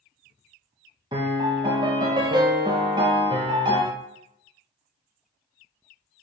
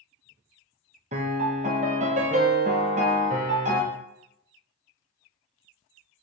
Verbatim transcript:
(no speech)